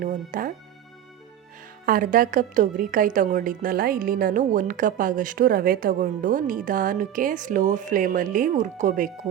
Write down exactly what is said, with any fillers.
ಅಂತ. ಅರ್ಧ ಕಪ್ ತೊಗರಿಕಾಯಿ ತೊಗೊಂಡಿದ್ನಲ್ಲ, ಇಲ್ಲಿ ನಾನು ಒಂದು ಕಪ್ ಆಗಷ್ಟು ರವೆ ತಗೊಂಡು ನಿಧಾನಕ್ಕೆ ಸ್ಲೋ ಫ್ಲೇಮಲ್ಲಿ ಹುರ್ಕೋಬೇಕು.